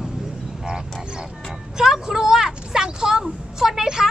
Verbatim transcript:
ครอบครัวสังคมคนในพรรค